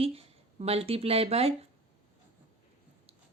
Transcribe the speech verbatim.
multiply by